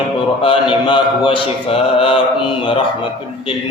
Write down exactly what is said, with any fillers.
القرآن ما هو شفاء ورحمة للمؤمنين